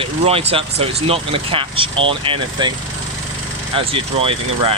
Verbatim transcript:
it right up so it's not going to catch on anything as you're driving around.